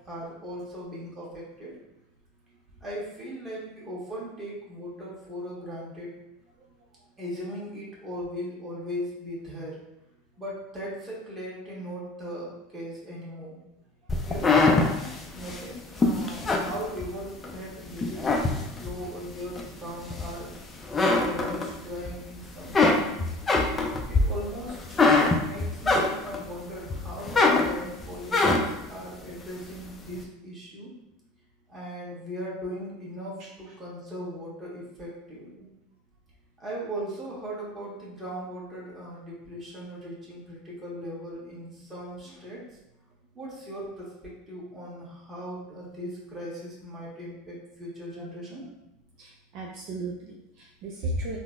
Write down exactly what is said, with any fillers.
are also being affected. I feel like we often take water for granted, assuming it or will always be there. But that's a clearly not the case anymore. You have noticed uh, how rivers that used to flow years from are almost drying up. It almost makes me uh, wonder how different policies are addressing this issue and we are doing enough to conserve water effectively. I've also heard about the groundwater uh, depletion reaching critical level in some states. What's your perspective on how uh, this crisis might impact future generation? Absolutely. The situation